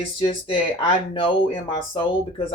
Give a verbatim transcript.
It's just that I know in my soul, because